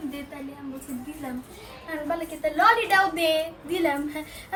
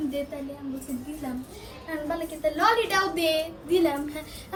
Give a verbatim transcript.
দিতে তাহলে আমরা দিলাম বলে কি ললিটাও দে দিলাম।